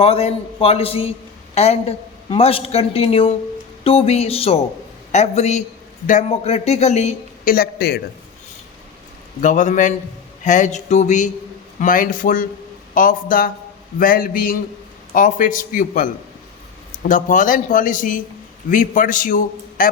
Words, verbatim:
foreign policy and must continue to be so. Every democratically elected government has to be mindful of the well-being of its people. The foreign policy we pursue